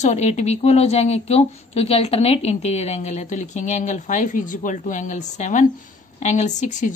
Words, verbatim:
और eighty equal हो जाएंगे। क्यों? क्योंकि अल्टरनेट इंटीरियर एंगल है। तो लिखेंगे angle five is equal to angle seven, angle six is